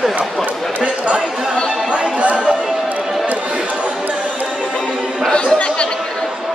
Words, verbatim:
weiter, weiter.